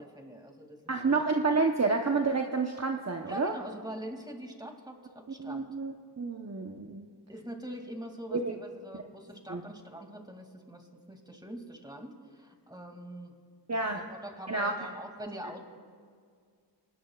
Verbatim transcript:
Fälle. Also das ist Ach, noch in Valencia, da kann man direkt am Strand sein, ja, oder? Genau, also Valencia, die Stadt, hat, hat einen Strand. Mhm. Ist natürlich immer so, was die, was eine große Stadt einen Strand hat, dann ist es meistens nicht der schönste Strand. Ähm, ja, da kann genau. Man dann auch, wenn ihr Auto